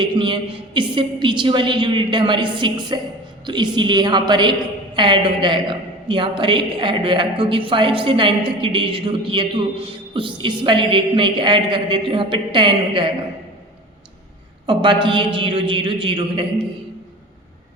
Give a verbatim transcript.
देखनी है। इससे पीछे वाली जो डिजिट है हमारी सिक्स है, तो इसीलिए यहाँ पर एक ऐड हो जाएगा, यहाँ पर एक ऐड हो जाएगा, क्योंकि फाइव से नाइन तक की डिजिट होती है, तो उस इस वाली डेट में एक ऐड कर दे तो यहाँ पे टेन हो जाएगा और बाकी ये जीरो जीरो जीरो हो जाएंगे।